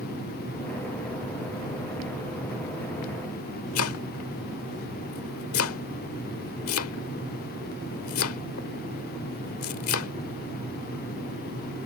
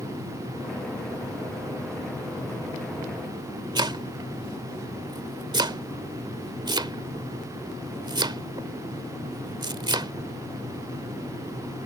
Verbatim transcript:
(no speech)